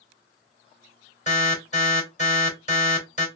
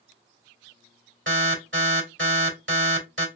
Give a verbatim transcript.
(no speech)